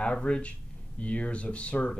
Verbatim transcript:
average years of service.